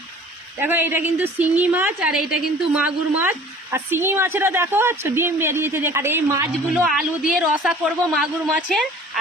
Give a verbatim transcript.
দেখো এটা কিন্তু শিঙি মাছ আর এটা কিন্তু মাগুর মাছ। আর শিঙি মাছেরও দেখো ডিম বেরিয়েছে। আর এই মাছগুলো আলু দিয়ে রসা করব মাগুর মাছের।